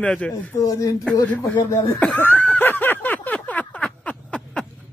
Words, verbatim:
Itu ada intro di pagar dalam.